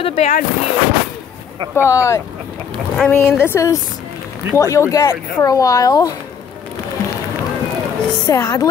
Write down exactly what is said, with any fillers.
The bad view, but I mean, this is what you'll get for a while, sadly.